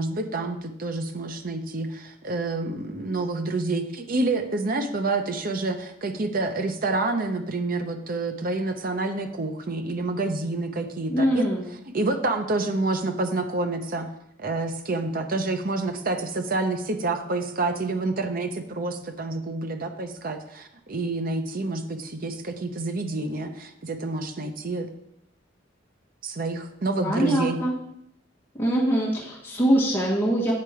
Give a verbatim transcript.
Может быть, там ты тоже сможешь найти э, новых друзей. Или, ты знаешь, бывают еще же какие-то рестораны, например, вот э, твои национальной кухни или магазины какие-то. Mm. И, и вот там тоже можно познакомиться э, с кем-то. Тоже их можно, кстати, в социальных сетях поискать или в интернете просто там в гугле, да, поискать и найти. Может быть, есть какие-то заведения, где ты можешь найти своих новых друзей. Понятно. Мгм. Слушай, ну я